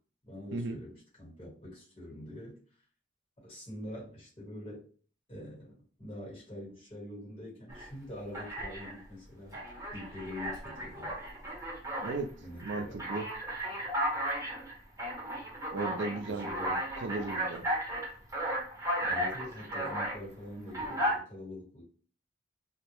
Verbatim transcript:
Bana da söylemişti kamp yapmak istiyorum diye. Aslında işte böyle e, daha işler güçler yolundayken şimdi araba kiralamak mesela bir böyle evet, mantıklı. Orada güzel bir kalırız da. Evet, hatta falan da kalabalık